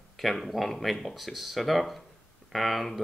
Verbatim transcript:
can one mailbox is set up, and